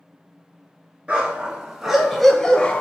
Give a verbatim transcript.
(no speech)